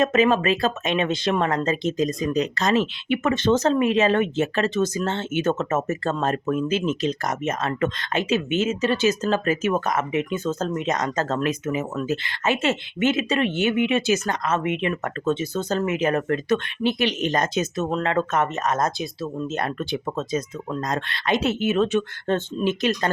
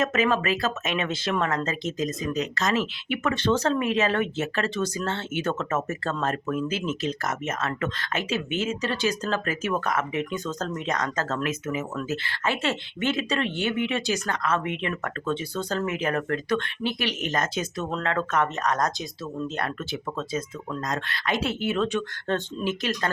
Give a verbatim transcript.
ప్రేమ breakup అయిన విషయం మనందరికీ తెలిసిందే. కానీ ఇప్పుడు సోషల్ మీడియాలో ఎక్కడ చూసినా ఇదొక టాపిక్గా మారిపోయింది నిఖిల్ కావ్య అంటూ. అయితే వీరిద్దరూ చేస్తున్న ప్రతి ఒక్క అప్డేట్ని సోషల్ మీడియా అంతా గమనిస్తూనే ఉంది. అయితే వీరిద్దరూ ఏ వీడియో చేసినా ఆ వీడియోను పట్టుకొచ్చి సోషల్ మీడియాలో పెడుతూ నిఖిల్ ఇలా చేస్తూ ఉన్నాడు, కావ్య అలా చేస్తూ ఉంది అంటూ చెప్పుకొచ్చేస్తూ ఉన్నారు. అయితే ఈరోజు నిఖిల్ తన